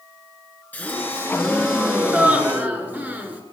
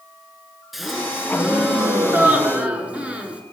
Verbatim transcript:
(no speech)